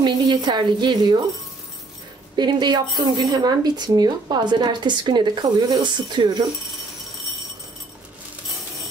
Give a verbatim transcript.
Menü yeterli geliyor. Benim de yaptığım gün hemen bitmiyor. Bazen ertesi güne de kalıyor ve ısıtıyorum.